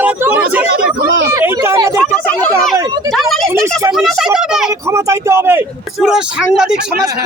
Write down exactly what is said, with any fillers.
এইটা আমাদেরকে চালাতে হবে, পুলিশকে ক্ষমা চাইতে হবে, পুরো সাংবাদিক সমাজ